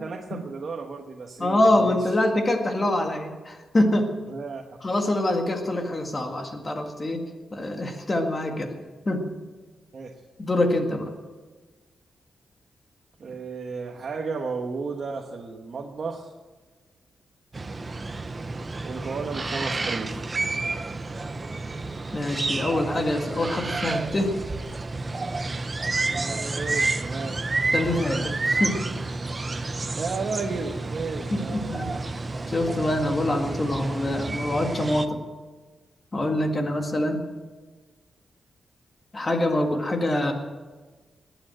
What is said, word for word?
عشان اكسب بجداره برضه بس اه ما انت لا انت كده بتحلو عليا. لا. خلاص انا بعد كده اختار لك حاجه صعبه عشان تعرف ايه تعمل معايا كده. ماشي دورك انت بقى. إيه، حاجه موجوده في المطبخ ومكونه من خمس حروف. ماشي اول حاجه اول حرف فيها ت. خلينا يا راجل شفت بقى انا بقول على طول اهو ما بقعدش اماطل. اقول لك انا مثلا حاجه موجود حاجه